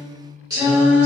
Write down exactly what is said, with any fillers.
Time.